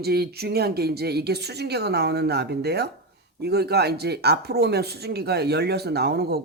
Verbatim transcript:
이제 중요한 게 이제 이게 수증기가 나오는 납인데요. 이거가 이제 앞으로 오면 수증기가 열려서 나오는 거고